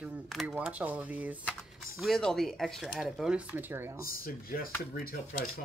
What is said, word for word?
to rewatch all of these with all the extra added bonus material. Suggested retail price